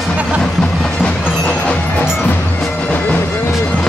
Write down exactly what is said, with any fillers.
(no speech)